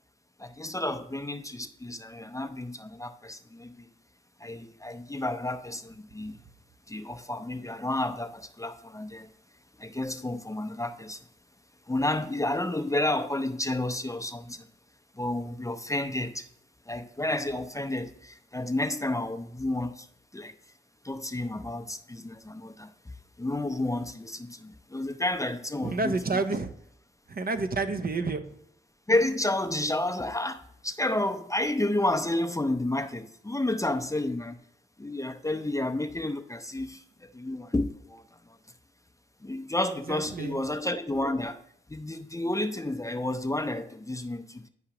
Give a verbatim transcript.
Like instead of bringing to his place and you are now bring to another person, maybe I I give another person the the offer. Maybe I don't have that particular phone, and then I get phone from another person. When I I don't know whether I'll call it jealousy or something, but we'll be offended. Like when I say offended, that the next time I will even want to like talk to him about business and all that. He won't even want to listen to me. There was a time that the thing was And that's going a to child. And that's a childish behavior. very childish. I was like, ah, this kind of are you the only one selling phone in the market? Even me too, I'm selling now. You are telling you are making it look as if you're the only one in the world and all that. Just because he Exactly. was actually the one that the, the, the only thing is that it was the one that introduced me to